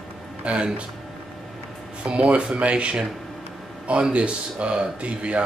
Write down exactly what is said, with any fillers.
And for more information on this uh, D V R,